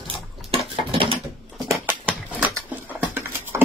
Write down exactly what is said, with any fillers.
(no speech)